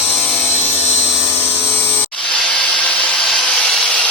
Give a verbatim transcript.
(no speech)